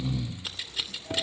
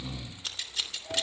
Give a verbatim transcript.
(no speech)